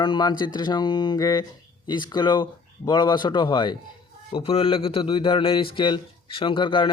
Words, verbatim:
কারণ মানচিত্রের সঙ্গে স্কেলও বড় বা ছোট হয়। উপরে উল্লেখিত দুই ধরনের স্কেল সংখ্যার কারণে